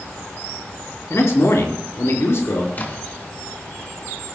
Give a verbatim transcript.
The next morning, when the goose girl